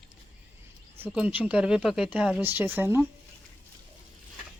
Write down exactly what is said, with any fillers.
So కొంచెం కరివేపాకు అయితే హార్వెస్ట్ చేశాను.